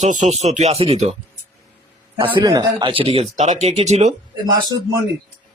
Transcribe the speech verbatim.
শস্য তুই আসিলি তো? আসিলি না? আচ্ছা ঠিক আছে। তারা কে কে ছিল? মাসুদ মনির।